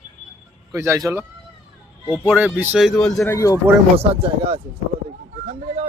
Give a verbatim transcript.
কই যাই চলো। ওপরে বিশ্বজিৎ বলছে নাকি ওপরে বসার জায়গা আছে, চলো দেখি। এখান থেকে যাওয়া